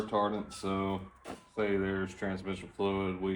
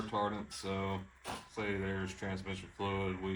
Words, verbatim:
retardant, so say there's transmission fluid, we